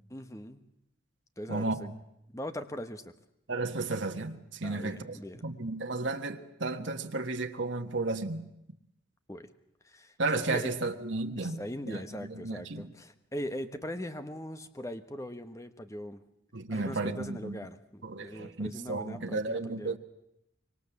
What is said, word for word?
Ujú. Entonces, a ver, usted ¿Cómo? va a votar por así usted. La respuesta es Asia. Sí, en Ah, efecto. bien, Es el bien. continente más grande tanto en superficie como en población. Uy. Claro, es que Asia está en India. Está India, Ya, India exacto, es una exacto. China. Ey, ey, ¿te parece si dejamos por ahí por hoy, hombre, para yo Sí, hacer me unas parece. cositas en el hogar? Me, me Eh, parece una Listo. buena Que te vaya partida bien, perdida. Nico.